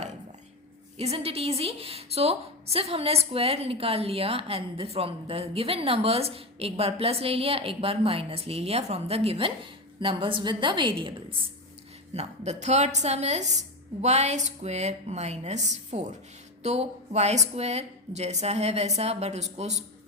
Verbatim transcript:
Isn't it easy? So सिर्फ हमने square निकाल लिया and from the given numbers एक बार प्लस ले लिया, एक बार माइनस ले लिया from the given numbers with the variables. Now the third some is y square minus four. तो y स्क्वायर जैसा है वैसा, बट उसको